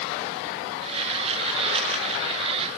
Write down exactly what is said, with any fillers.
(no speech)